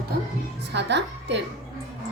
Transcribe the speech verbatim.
সাদা তেল।